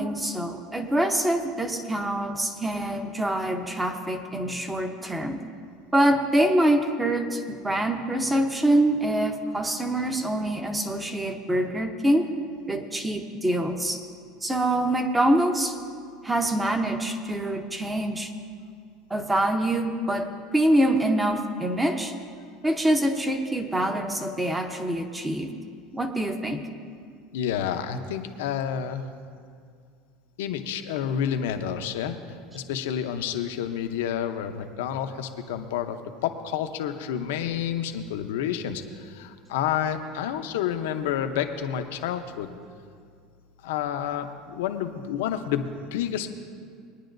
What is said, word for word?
So, aggressive discounts can drive traffic in short term, but they might hurt brand perception if customers only associate Burger King with cheap deals. So, McDonald's has managed to change a value but premium enough image, which is a tricky balance that they actually achieved. What do you think? Yeah, I think uh, image uh, really matters, yeah, especially on social media where McDonald's has become part of the pop culture through memes and collaborations. I I also remember back to my childhood. Uh, one of the, one of the biggest